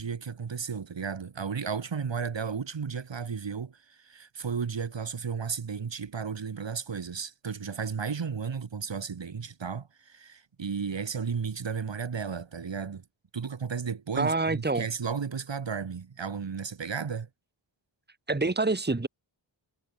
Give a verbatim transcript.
dia que aconteceu, tá ligado? A, uni- a última memória dela, o último dia que ela viveu, foi o dia que ela sofreu um acidente e parou de lembrar das coisas. Então, tipo, já faz mais de um ano que aconteceu o acidente e tal. E esse é o limite da memória dela, tá ligado? Tudo que acontece depois, Ah, ela então, esquece logo depois que ela dorme. É algo nessa pegada? é bem parecido.